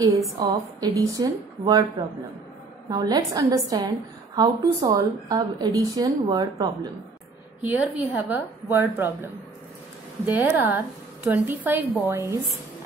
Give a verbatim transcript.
Case of addition word problem. Now let's understand how to solve a addition word problem. Here we have a word problem. There are twenty-five boys